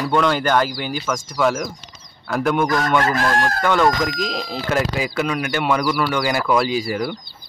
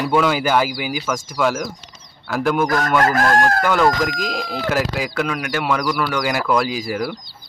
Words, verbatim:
అనుభవం అయితే ఆగిపోయింది. ఫస్ట్ ఆఫ్ ఆల్ అంత మాకు మాకు మొత్తంలో ఒకరికి ఇక్కడ ఎక్కడ నుండి అంటే మనుగురు నుండి ఒక ఆయన కాల్ చేశారు.